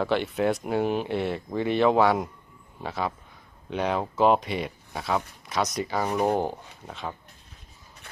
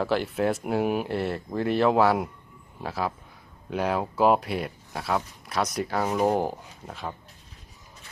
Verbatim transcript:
แล้วก็อีกเฟซหนึ่งเอกวิริยวันนะครับแล้วก็เพจนะครับคลาสสิกอังโลนะครับ